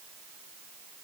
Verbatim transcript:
(no speech)